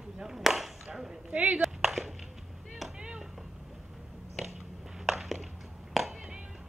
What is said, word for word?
There you go.